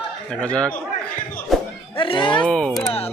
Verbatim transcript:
দেখা যাক। ও